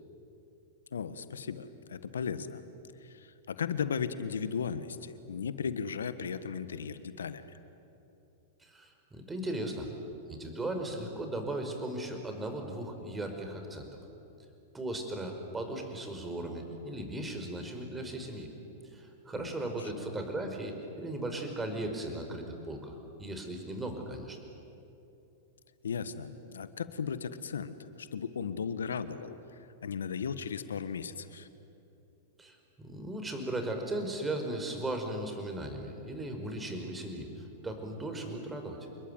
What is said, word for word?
О, спасибо, это полезно. А как добавить индивидуальности, не перегружая при этом интерьер деталями? Ну, это интересно. Индивидуальность легко добавить с помощью одного-двух ярких акцентов. Постера, подушки с узорами или вещи, значимые для всей семьи. Хорошо работают фотографии или небольшие коллекции на открытых полках, если их немного, конечно. Ясно. А как выбрать акцент, чтобы он долго радовал, а не надоел через пару месяцев? Лучше выбирать акцент, связанный с важными воспоминаниями или увлечениями семьи. Так он дольше будет радовать.